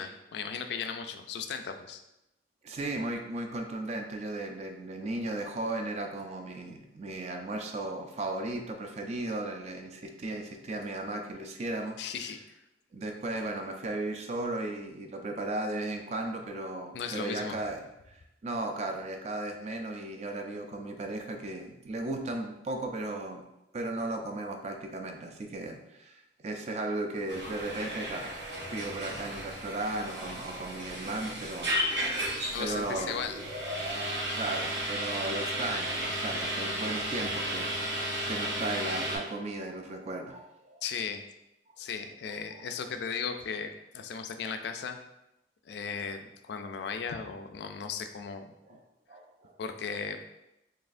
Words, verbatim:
me imagino que llena mucho, sustenta pues. Sí, muy, muy contundente. Yo de, de- de niño, de joven, era como mi, mi almuerzo favorito, preferido. Le insistía, insistía a mi mamá que lo hiciéramos. Después, bueno, me fui a vivir solo y, y lo preparaba de vez en cuando, No pero, es lo pero ya mismo. cada, no, claro, ya cada vez menos y ahora vivo con mi pareja que le gusta un poco, pero, pero no lo comemos prácticamente. Así que eso es algo que de repente, claro, pido por acá en el restaurante o, o con mi hermano, pero, O pero sea, te se lo, vale. claro, pero lo extraño, lo extraño, los buenos tiempos que, que nos trae la, la comida y los recuerdos. Sí, sí. Eh, eso que te digo que hacemos aquí en la casa, eh, cuando me vaya, o no, no sé cómo, porque